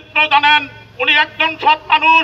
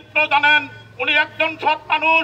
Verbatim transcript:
জানেন উনি একজন সৎ মানুষ।